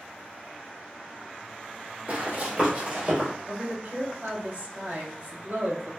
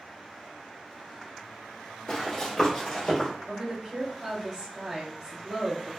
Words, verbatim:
Does it appear how the sky, this globe,